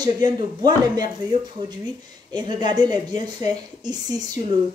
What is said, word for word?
Je viens de boire les merveilleux produits et regarder les bienfaits ici sur le